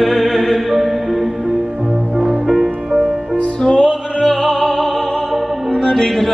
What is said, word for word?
Sovranno di